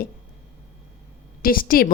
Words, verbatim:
tasty